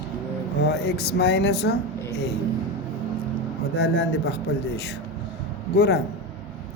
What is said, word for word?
x ماینس a او دا لاندې په خپل ځای شو. ګوره